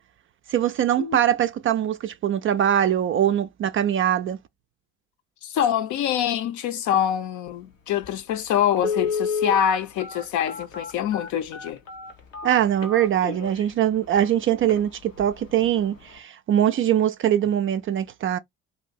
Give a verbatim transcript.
Se você não para pra escutar música, tipo, no trabalho ou no- na caminhada. Som ambiente, som de outras pessoas, redes sociais. Redes sociais influenciam muito hoje em dia. Ah, não, é verdade, né? A gente, a gente entra ali no TikTok e tem um monte de música ali do momento, né, que tá.